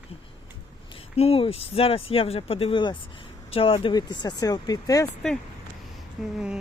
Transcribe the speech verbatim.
Ну, зараз я вже подивилась, почала дивитися селфі-тести.